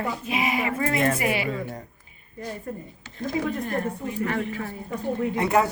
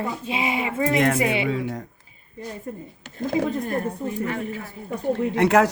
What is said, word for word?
Oh, yeah, it ruins yeah, it. Ruin it. Yeah, isn't it? And people just get the sauces. That's what we do. And guys,